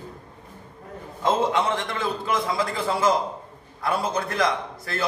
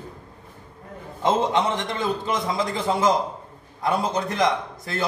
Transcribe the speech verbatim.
आउ आमर जितेबाला उत्कल सांबादिक संघ आरंभ करथिला से